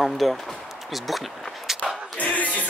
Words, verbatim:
Вам да избухнет.